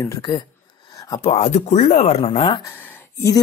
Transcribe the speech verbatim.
இருக்கு. அப்போ அதுக்குள்ள வரணும்னா இது